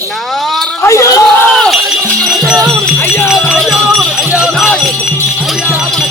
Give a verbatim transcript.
ஐயா ஐயா ஐயா ஐயா